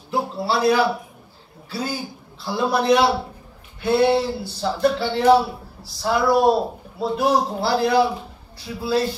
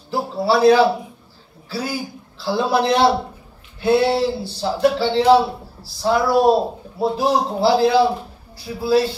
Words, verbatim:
duk nganirang grip khalamanirang pain sa dakanirang sorrow modu kunganirang tribulation